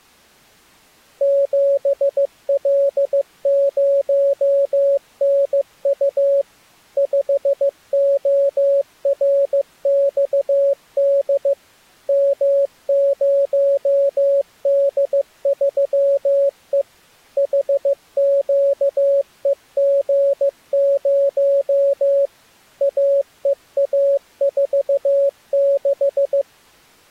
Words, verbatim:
(no speech)